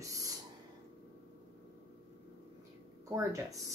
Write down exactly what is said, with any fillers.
Gorgeous.